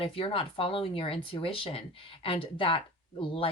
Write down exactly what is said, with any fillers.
If you're not following your intuition and that light